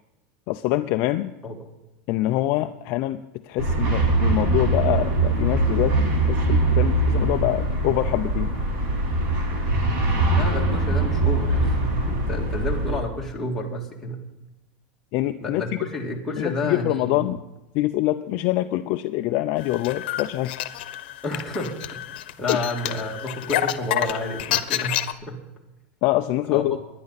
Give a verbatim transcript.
خاصة كمان ان هو احيانا بتحس ان الموضوع بقى, بقى في ناس دلوقتي بتحس فاهم بتحس الموضوع بقى اوفر حبتين. لا لا الكشري ده مش اوفر. انت انت ازاي بتقول على كشري اوفر بس كده؟ يعني لا ده ناس تيجي الكشري الكشري ناس ده تيجي في يعني. رمضان تيجي تقول لك مش هناكل كشري يا جدعان عادي والله ما فيهاش حاجه. لا عندي باخد كشري في رمضان عادي مش مشكلة. اه اصل الناس اه برضه